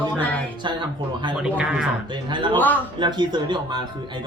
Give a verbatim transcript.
ใช่ทำโคโรให้แล้วก็ครูสอนเต้นให้แล้วก็แล้วคีย์เตอร์ที่ออกมาคือไอ